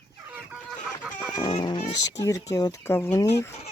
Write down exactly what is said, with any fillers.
шкірки від кавунів.